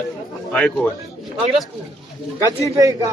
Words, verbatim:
Aiko. Gatsipeka.